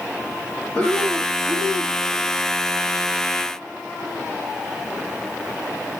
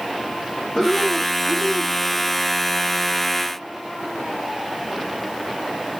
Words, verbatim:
(no speech)